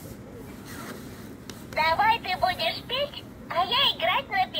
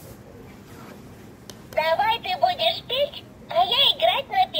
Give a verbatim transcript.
Давай ты будешь петь, а я играть на пианино.